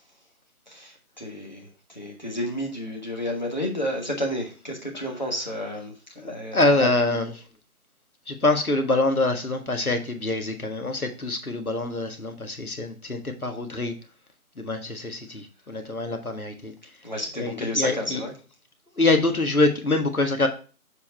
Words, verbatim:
tes, tes- tes ennemis du, du Real Madrid euh, cette année. Qu'est-ce que tu en penses euh, euh, Alors, je pense que le ballon de la saison passée a été biaisé quand même. On sait tous que le ballon de la saison passée, ce ce n'était pas Rodri de Manchester City. Honnêtement, il ne l'a pas mérité. Ouais, c'était Il Bukayo y a, Saka, c'est il- vrai. il y a d'autres joueurs, qui- même Bukayo Saka